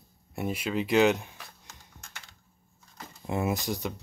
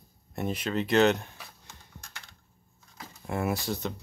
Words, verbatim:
and you should be good. And this is the